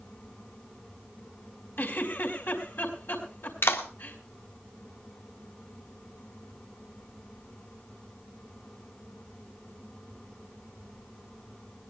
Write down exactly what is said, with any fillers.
(no speech)